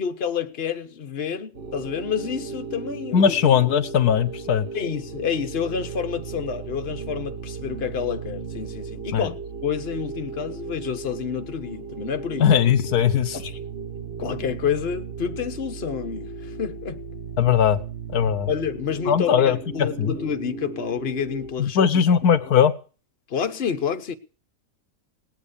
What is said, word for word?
aquilo que ela quer ver, estás a ver? Mas isso também... Mas sondas também, percebes? É isso, é isso. Eu arranjo forma de sondar, eu arranjo forma de perceber o que é que ela quer. Sim, sim, sim. E é. Qualquer coisa, em último caso, vejo-a sozinho no outro dia. Também não é por aí. É isso, é isso. Qualquer coisa, tudo tem solução, amigo. É verdade, é verdade. Olha, mas muito Pronto, obrigado olha, pela, assim. pela tua dica, pá. Obrigadinho pela resposta. Depois diz-me como é que foi. Claro que sim, claro que sim.